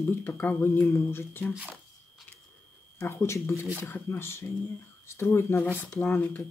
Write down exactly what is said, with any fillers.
быть, пока вы не можете, а хочет быть в этих отношениях, строит на вас планы какие-то.